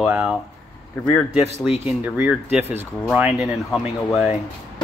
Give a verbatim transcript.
out. The rear diff's leaking. The rear diff is grinding and humming away.